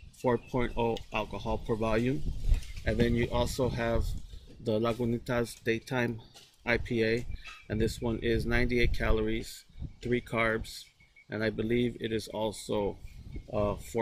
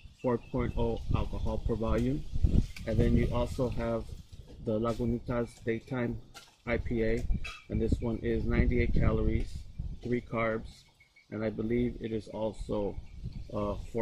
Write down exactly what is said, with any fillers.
four point oh alcohol per volume. And then you also have the Lagunitas Daytime I P A, and this one is ninety-eight calories, three carbs, and I believe it is also uh, four